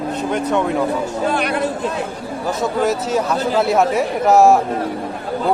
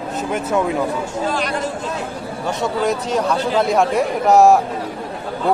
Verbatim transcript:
শুভেচ্ছা অভিনন্দন। দর্শক, রয়েছি হাঁসখালি হাটে। এটা